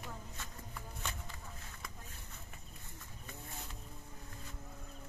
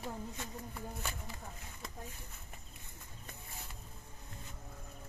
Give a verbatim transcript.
Bueno,